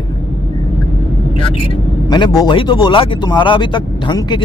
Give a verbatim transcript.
क्या चीज? मैंने वो वही तो बोला कि तुम्हारा अभी तक ढंग के